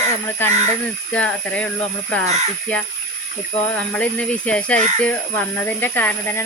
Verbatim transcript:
നമ്മൾ കണ്ട് നിൽക്കുക, അത്രയേ ഉള്ളൂ. നമ്മൾ പ്രാർത്ഥിക്കുക. ഇപ്പോൾ നമ്മൾ ഇന്ന് വിശേഷമായിട്ട് വന്നതിൻ്റെ കാരണം തന്നെ